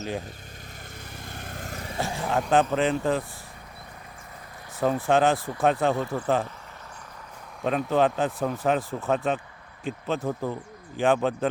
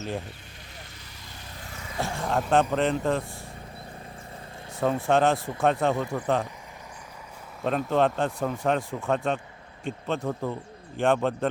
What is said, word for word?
आहे. आतापर्यंत संसार सुखाचा होत होता, परंतु आता संसार सुखाचा कितपत होतो याबद्दल